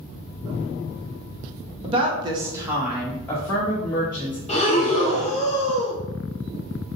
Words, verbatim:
About this time, a firm of merchants